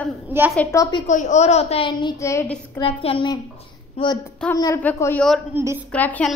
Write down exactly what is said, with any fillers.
जैसे टॉपिक कोई और होता है नीचे डिस्क्रिप्शन में, वो थंबनेल पे कोई और डिस्क्रिप्शन